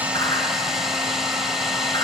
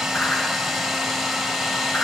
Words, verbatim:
(no speech)